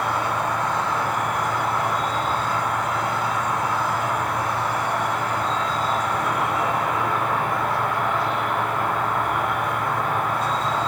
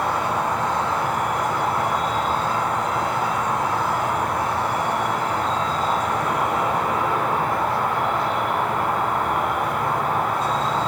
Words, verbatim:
(no speech)